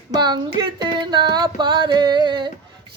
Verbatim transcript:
ভাঙিতে না পারে